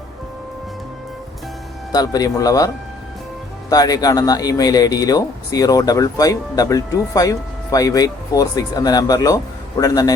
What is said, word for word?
താല്പര്യമുള്ളവർ താഴെ കാണുന്ന email I ഡിയിലോ zero double five double two five five eight four six എന്ന നമ്പറിലോ ഉടൻ തന്നെ